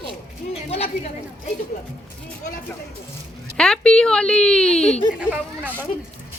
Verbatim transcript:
Happy Holi.